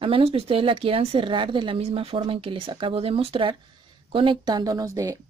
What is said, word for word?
a menos que ustedes la quieran cerrar de la misma forma en que les acabo de mostrar, conectándonos de